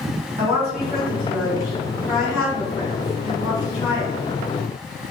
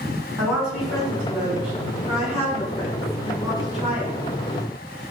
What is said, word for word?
I want to be friends with you, Alicia, for I have no friends. I want to try it.